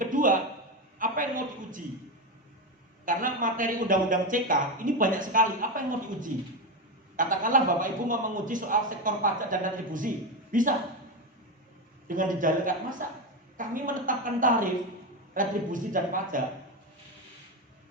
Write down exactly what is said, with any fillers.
Kedua, apa yang mau diuji? Karena materi undang-undang C K ini banyak sekali. Apa yang mau diuji? Katakanlah Bapak Ibu mau menguji soal sektor pajak dan retribusi, bisa dengan dijalankan. Masa kami menetapkan tarif retribusi dan pajak